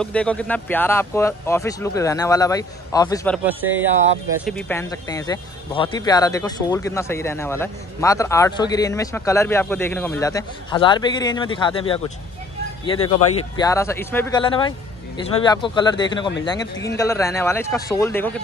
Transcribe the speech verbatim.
देखो कितना प्यारा आपको ऑफिस लुक रहने वाला भाई, ऑफिस पर्पज से या आप वैसे भी पहन सकते हैं इसे। बहुत ही प्यारा, देखो सोल कितना सही रहने वाला है। मात्र आठ सौ की रेंज में इसमें कलर भी आपको देखने को मिल जाते हैं। हज़ार रुपये की रेंज में दिखाते हैं भैया कुछ। ये देखो भाई प्यारा सा, इसमें भी कलर है भाई, इसमें भी आपको कलर देखने को मिल जाएंगे। तीन कलर रहने वाला है। इसका सोल देखो